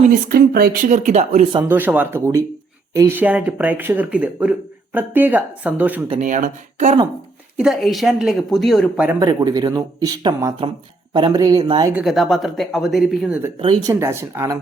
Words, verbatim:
Mini screen പ്രേക്ഷകർക്കിത് ഒരു സന്തോഷ വാർത്ത കൂടി. ഏഷ്യാനെറ്റ് പ്രേക്ഷകർക്കിത് ഒരു പ്രത്യേക സന്തോഷം തന്നെയാണ്. കാരണം ഇത് ഏഷ്യാനെറ്റിലേക്ക് പുതിയ ഒരു പരമ്പര കൂടി വരുന്നു, ഇഷ്ടം മാത്രം. പരമ്പരയിലെ നായക കഥാപാത്രത്തെ അവതരിപ്പിക്കുന്നത് റീജൻ രാജൻ ആണ്.